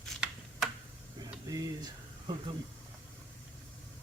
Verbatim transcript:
Grab these, hook them.